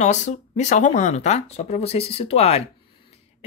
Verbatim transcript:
nosso missal romano, tá? Só para vocês se situarem.